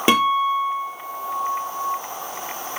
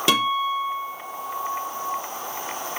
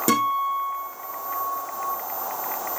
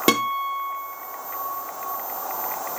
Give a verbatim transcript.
(no speech)